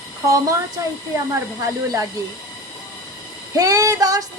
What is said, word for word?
ক্ষমা চাইতে আমার ভালো লাগে। হে দাস